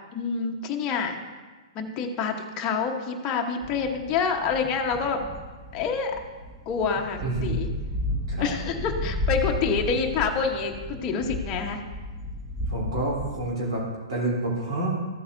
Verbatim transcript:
อืมที่เนี่ยมันติดป่าติดเขาผีป่าผีเปรตมันเยอะอะไรเงี้ยเราก็แบบเอ๊ะกลัวค่ะคุณตี ครับ เป็นคุณตีได้ยินข่าวพวกอย่างนี้คุณตีรู้สึกไงคะผมก็คงจะแบบตะลึงแบบฮะ